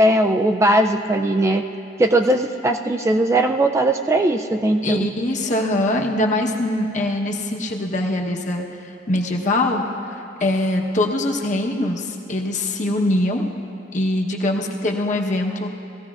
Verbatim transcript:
é o, o básico ali, né? Porque todas as, as princesas eram voltadas para isso, né? Então... Isso, uhum. Ainda mais é, nesse sentido da realeza medieval, é, todos os reinos, eles se uniam e digamos que teve um evento